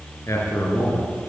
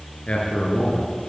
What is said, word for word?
After a moment,